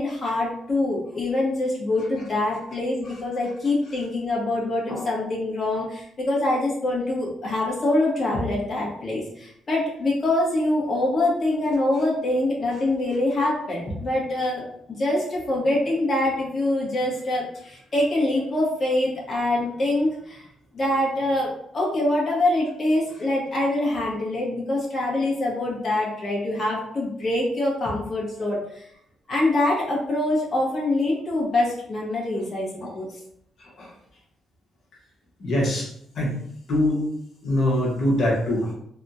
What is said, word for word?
hard to even just go to that place because I keep thinking about what if something wrong, because I just want to have a solo travel at that place. But because you overthink and overthink, nothing really happened. But uh, just forgetting that, if you just uh, take a leap of faith and think that uh, okay, whatever it is, let I will handle it, because travel is about that, right? You have to break your comfort zone, and that approach often lead to best memories, I suppose. Yes, I do, no, do that too.